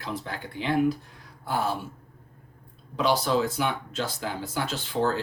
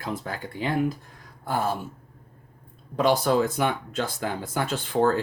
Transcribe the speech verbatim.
comes back at the end. Um, but also, it's not just them. It's not just four